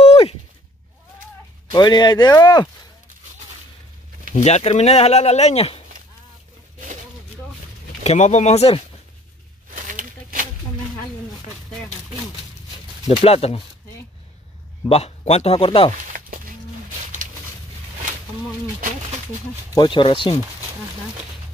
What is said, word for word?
Oye, Deo. Ya terminé de jalar la leña. ¿Qué más vamos a hacer? Ahorita quiero que me jale unos certejos así. ¿De plátano? Sí. Va, ¿cuántos ha cortado? Mm, como unos ocho, quizás. Ocho racimos. Ajá.